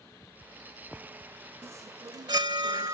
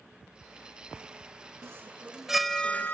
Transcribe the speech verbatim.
(no speech)